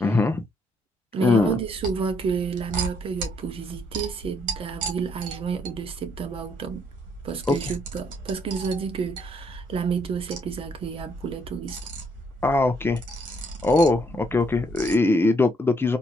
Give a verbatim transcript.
Mhm. Mais on dit souvent que la meilleure période pour visiter, c'est d'avril à juin ou de septembre à octobre. Parce que je, Ok. parce qu'ils ont dit que la météo, c'est plus agréable pour les touristes. Ah, ok. Oh, ok, ok. Et, et donc, donc ils ont